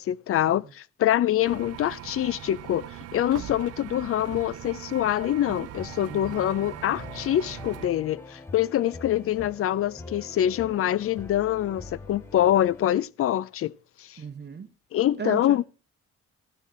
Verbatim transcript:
e tal, para mim é muito artístico. Eu não sou muito do ramo sensual, não. Eu sou do ramo artístico dele. Por isso que eu me inscrevi nas aulas que sejam mais de dança, com pole, poliesporte. Uhum. Então,